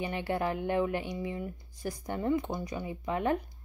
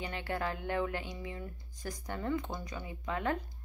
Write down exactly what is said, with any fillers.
የነገር አለው ለኢሚዩን ሲስተምም ቆንጆ ነው ይባላል